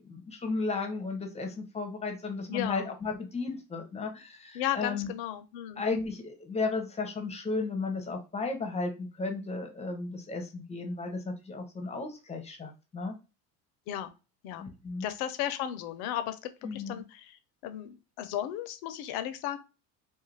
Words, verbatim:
stundenlang und das Essen vorbereitet, sondern dass man halt Ja. auch mal bedient wird, ne? Ja, ganz Ähm, genau. Mhm. eigentlich wäre es ja schon schön, wenn man das auch beibehalten könnte, ähm, das Essen gehen, weil das natürlich auch so 'n Ausgleich schafft, ne? Ja, ja. Mhm. Das das wäre schon so, ne? Aber es gibt wirklich dann Mhm. ähm, sonst muss ich ehrlich sagen